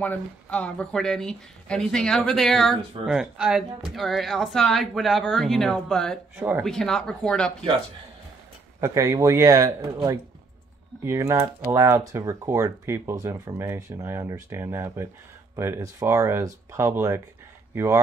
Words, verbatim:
want to uh, record any anything over there, right. uh, or outside, whatever, mm-hmm. you know, but sure. we cannot record up here. Gotcha. Okay, well, yeah, like, you're not allowed to record people's information. I understand that, but but as far as public, you are